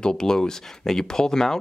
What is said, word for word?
blows. Now you pull them out.